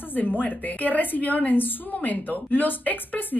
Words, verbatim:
de muerte que recibieron en su momento los expresidentes